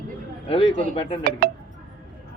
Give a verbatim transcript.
రవి కొద్ది పెట్టండి అడిగి